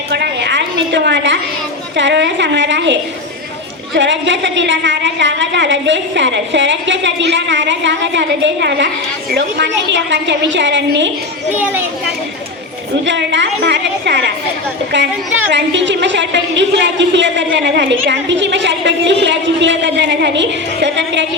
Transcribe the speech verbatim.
आहे। आज मी तुम्हाला सर्वांना सांगणार आहे स्वराज्यासाठीला नारा जागा झाला देश सारा। स्वराज्यासाठीला नारा जागा झाला देश सारा। लोकमान्य टिळकांच्या विचारांनी उजळला भारत सारा। क्रांतीची मशाल पेटली सिंहाची सिंह गर्जना झाली। क्रांतीची मशाल पेटली सिंहाची सिंह गर्जना झाली। स्वातंत्र्याची